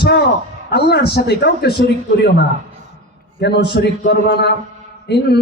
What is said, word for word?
আল্লাহর সাথে কাউকে শরীক করিও না। কেন শরীক করবা না?